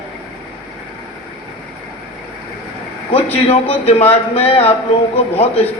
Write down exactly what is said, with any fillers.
कुछ चीज़ों को दिमाग में आप लोगों को बहुत